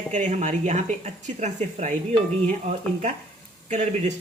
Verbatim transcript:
करें हमारी यहाँ पे अच्छी तरह से फ्राई भी हो गई हैं और इनका कलर भी